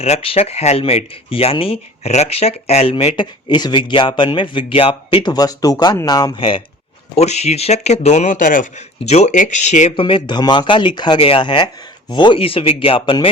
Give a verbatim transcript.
रक्षक हेलमेट यानी रक्षक हेलमेट इस विज्ञापन में विज्ञापित वस्तु का नाम है और शीर्षक के दोनों तरफ जो एक शेप में धमाका लिखा गया है वो इस विज्ञापन में